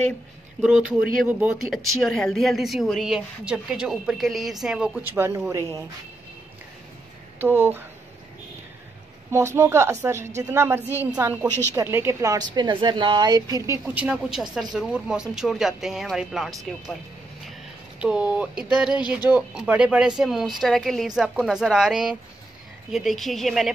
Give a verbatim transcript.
Growth हो रही है वो बहुत ही अच्छी और हेल्दी हेल्दी सी हो रही है, जबकि जो ऊपर के लीव्स हैं वो कुछ बर्न हो रहे हैं। तो मौसमों का असर, जितना मर्जी इंसान कोशिश कर ले कि प्लांट्स पे नज़र ना आए, फिर भी कुछ ना कुछ असर ज़रूर मौसम छोड़ जाते हैं हमारे प्लांट्स के ऊपर। तो इधर ये जो बड़े बड़े से मोन्स्टेरा के लीव्स आपको नज़र आ रहे हैं, ये देखिए, ये मैंने